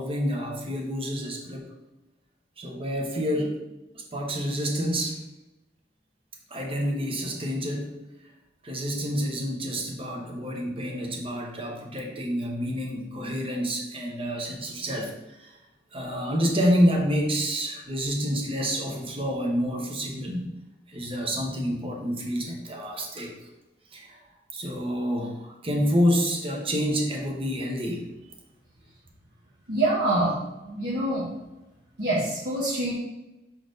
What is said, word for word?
Involving uh, fear loses its grip. So, where fear sparks resistance, identity sustains it. Resistance isn't just about avoiding pain, it's about uh, protecting uh, meaning, coherence, and uh, sense of self. Uh, understanding that makes resistance less of a flaw and more of a signal is uh, something important feels at uh, stake. So, can forced uh, change ever be healthy? Yeah, you know, yes, forced change.